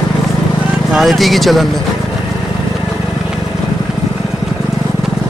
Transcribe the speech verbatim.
हाँ, इतनी की चलन है।